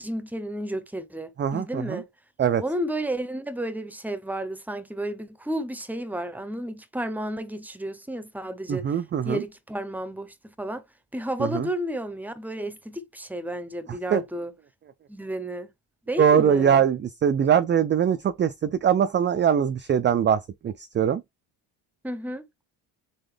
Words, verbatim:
Jim Carrey'nin Joker'i. Hı hı, hı Bildin hı. mi? Evet. Onun böyle elinde böyle bir şey vardı sanki böyle bir cool bir şey var. Anladın mı? İki parmağına geçiriyorsun ya Hı sadece. hı, hı Diğer hı, iki parmağın boşta falan. Bir hı havalı hı. durmuyor mu ya? Böyle estetik bir şey bence bilardo eldiveni. Değil Doğru mi? ya, işte bilardo eldiveni çok estetik ama sana yalnız bir şeyden bahsetmek istiyorum. Hı hı.